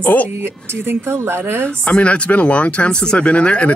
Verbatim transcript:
Oh. Do you think they'll let us? I mean, it's been a long time since I've been in there, and